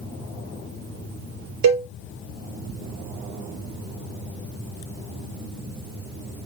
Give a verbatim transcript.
(no speech)